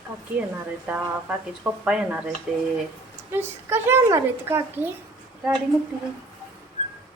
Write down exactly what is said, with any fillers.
काकी येणार आहेत, काकीचे पप्पा येणार आहेत. ते कशा येणार आहेत काकी? गाडी मोठी